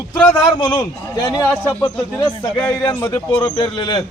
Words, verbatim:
सूत्रधार म्हणून त्यांनी अशा पद्धतीने सगळ्या एरियांमध्ये पोरं पेरलेले आहेत।